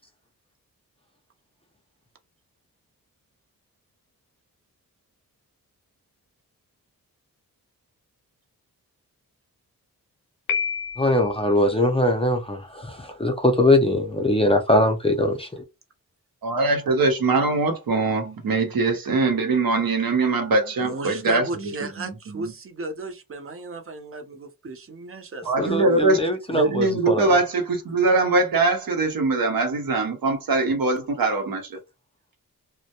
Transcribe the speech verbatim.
نمیخواد بازی میکنه نمیخواد بذار کدو بدیم ولی یه نفرم پیدا میشه. آرش داداش منو مد کن میتی اس ام ببین مانی اینا میام من بچه‌م پای درس مشتبه چقدر چوسی داداش به من یه نفر اینقدر میگفت بشین می‌نشستم. نمیتونم بازی کنم. دو تا بچه کوچولو دارم باید درس یادشون بدم عزیزم. میخوام سر این بازیتون خراب نشه.